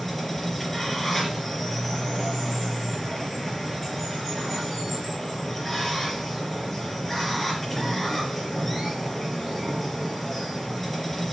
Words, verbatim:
(no speech)